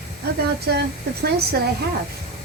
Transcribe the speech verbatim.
about uh, the plants that I have.